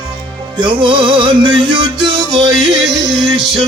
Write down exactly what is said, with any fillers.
Yaman yüdü vay